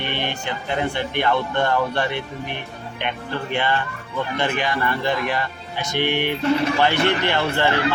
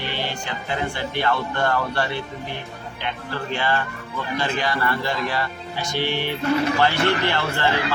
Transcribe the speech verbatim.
शेतकऱ्यांसाठी अवत अवजारे तुम्ही ट्रॅक्टर घ्या, वखर घ्या, नांगर घ्या, असे पाहिजे ते अवजारे